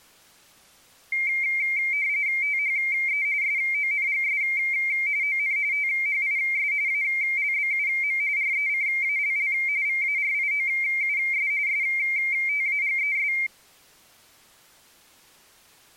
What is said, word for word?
(no speech)